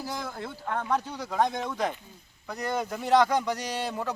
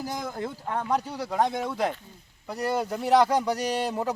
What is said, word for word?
એવું મારે કેવું ઘણા બેર એવું થાય પછી જમી રાખે ને પછી મોટો